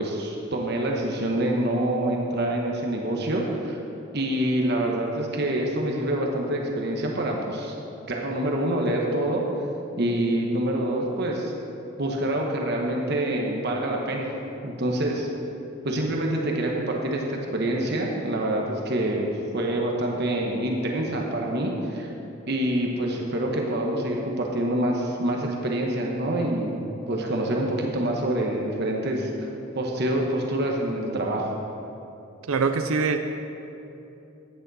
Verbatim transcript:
pues tomé la decisión de no entrar en ese negocio y la verdad es que esto me sirve bastante de experiencia para, pues, claro, número uno, leer todo y número dos, pues, buscar algo que realmente valga la pena. Entonces, pues simplemente te quería compartir esta experiencia. La verdad es que fue bastante intensa para mí y pues espero que podamos seguir compartiendo más, más experiencias, ¿no? Y pues conocer un poquito más sobre diferentes postero- posturas en el trabajo. Claro que sí, de